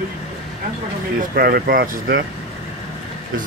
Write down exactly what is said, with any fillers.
These private parts is there.